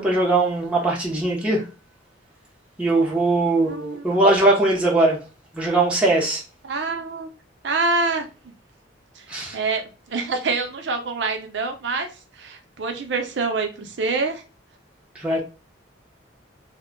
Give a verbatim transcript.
pra jogar uma partidinha aqui. E eu vou... Eu vou lá jogar com eles agora. Vou jogar um C S. Ah... Ah... É... Eu não jogo online não, mas... Boa diversão aí pra você. Tu vai...